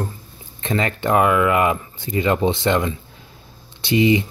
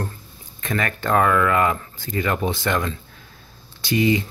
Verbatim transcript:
connect our uh, C D double oh seven T